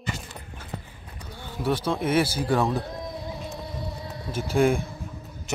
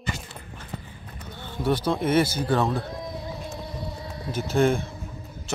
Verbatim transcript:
दोस्तों ये सी ग्राउंड जिथे